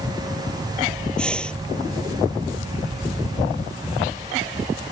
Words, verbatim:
(no speech)